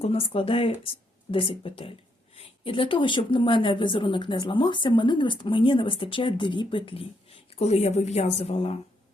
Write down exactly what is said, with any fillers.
вона складає десять петель. І для того, щоб на мене візерунок не зламався, мені не вистачає дві петлі. І коли я вив'язувала